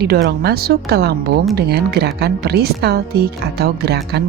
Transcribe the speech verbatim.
didorong masuk ke lambung dengan gerakan peristaltik atau gerakan